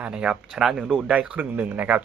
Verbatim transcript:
นะครับชนะหนึ่งลูกได้ครึ่งหนึ่งนะครับ